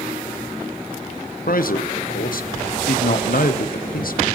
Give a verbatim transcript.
Frozen, of course, did not know the cookies.